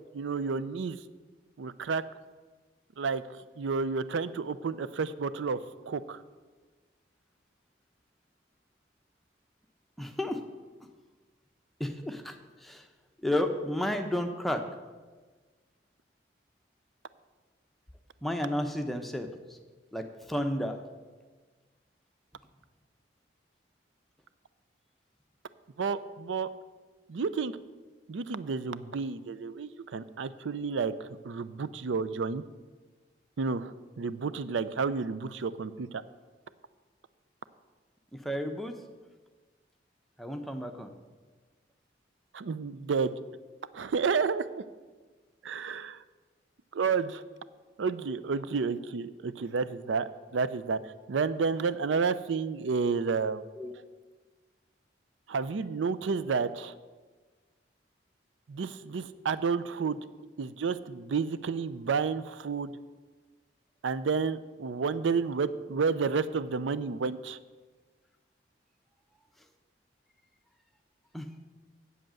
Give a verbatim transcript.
you know your knees will crack like you're you're trying to open a fresh bottle of coke. You know, mine don't crack. Mine announces themselves like thunder. But but do you think do you think there's a way there's a way you can actually like reboot your joint? You know, reboot it like how you reboot your computer. If I reboot, I won't turn back on. Dead. God. Okay, okay, okay, okay. That is that. That is that. Then, then, then another thing is, uh, have you noticed that this this adulthood is just basically buying food and then wondering where, where the rest of the money went?